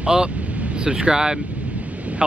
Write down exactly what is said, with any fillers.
up, subscribe.